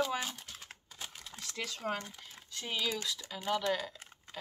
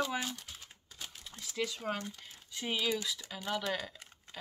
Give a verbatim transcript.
one is this one. She used another